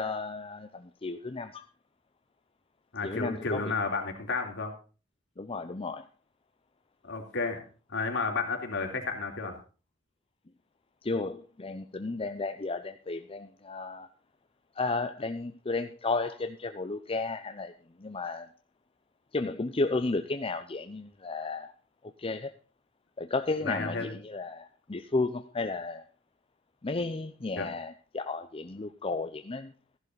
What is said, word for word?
uh, tầm chiều thứ năm. À, chiều, chiều, năm chiều là bạn này công tác đúng không? Đúng rồi, đúng rồi. Ok. À, nếu mà bạn đã tìm được khách sạn nào chưa? Chưa, đang tính đang đang giờ đang tìm đang uh, uh, đang tôi đang coi ở trên Traveloka hay là, nhưng mà chứ mà cũng chưa ưng được cái nào dạng như là ok hết. Vậy có cái nào mà dạng như là địa phương không, hay là mấy cái nhà yeah. trọ dạng local dạng nó